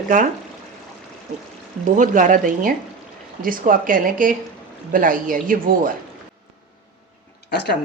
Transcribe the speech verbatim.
का बहुत गाढ़ा दही है जिसको आप कहने के बलाई है, ये वो है। अस्सलाम